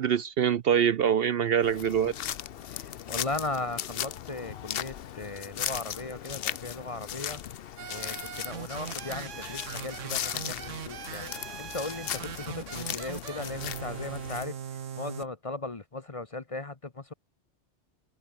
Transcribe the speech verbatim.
تدرس فين طيب او ايه مجالك دلوقتي؟ والله انا خلصت كليه لغه عربيه وكده، تربيه لغه عربيه، وكنت ناوي اخد يعني تدريس مجال كده ان انا اكمل فيه يعني. انت قول لي انت كنت كده في الابتدائي وكده، لان انت زي ما انت عارف معظم الطلبه اللي في مصر، لو سالت اي حد في مصر